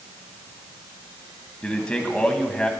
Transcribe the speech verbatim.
Did it take all you had?